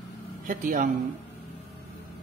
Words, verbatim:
heti ang